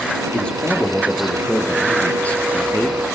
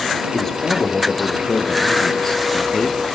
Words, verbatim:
It is probable that they referred to aliens, okay?